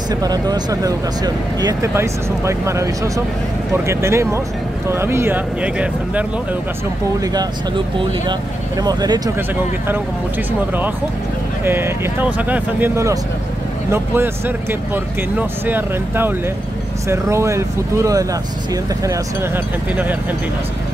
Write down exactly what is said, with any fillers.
Para todo eso es la educación, y este país es un país maravilloso porque tenemos todavía, y hay que defenderlo, educación pública, salud pública, tenemos derechos que se conquistaron con muchísimo trabajo eh, y estamos acá defendiéndolos. No puede ser que porque no sea rentable se robe el futuro de las siguientes generaciones de argentinos y argentinas.